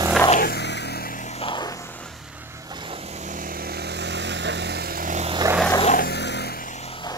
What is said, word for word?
(no speech)